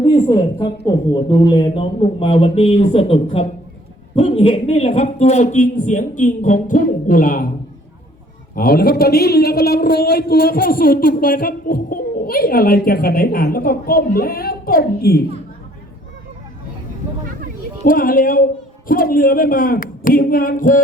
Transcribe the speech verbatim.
พี่เสิร์ชครับโอ้โหดูแลน้องลุงมาวันนี้สนุกครับเพิ่งเห็นนี่แหละครับตัวจริงเสียงจริงของทุ่งกุลาเอาละครับตอนนี้เรือกำลังโรยตัวเข้าสู่จุดหมายครับโอ้โหอะไรจะขนาดนั้นแล้วก็ก้มแล้วก้มอีกว่าแล้วช่วงเรือไม่มาทีมงานโค